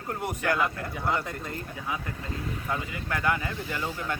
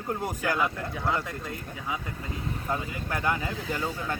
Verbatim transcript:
बिल्कुल वो जहाँ तक जहाँ तक रही जहाँ तक रही सार्वजनिक मैदान है, विद्यालयों के मैदान